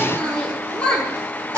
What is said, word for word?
Hi, Mom.